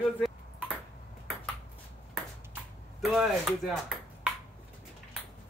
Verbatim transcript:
就这样，对，就这样。